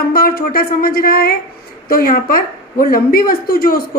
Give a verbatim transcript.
लंबा और छोटा समझ रहा है, तो यहाँ पर वो लंबी वस्तु जो उसको